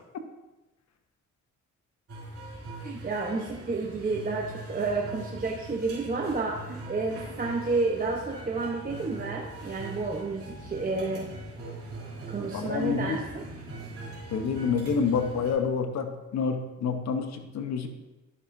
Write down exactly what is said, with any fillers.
Ya, müzikle ilgili daha çok, eee, konuşacak şeylerimiz var da, eee, sence daha sonra devam edelim mi? Yani bu müzik, eee, konusuna ne Tamam, dersin? edelim edelim. Bak bayağı bir ortak no- noktamız çıktı. Müzik